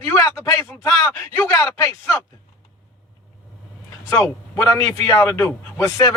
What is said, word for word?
You have to pay some time. You got to pay something. So what I need for y'all to do was seven